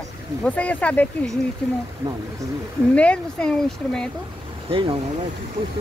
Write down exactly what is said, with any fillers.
Você ia saber que ritmo, não, não mesmo sem um instrumento? Sei não, mas vai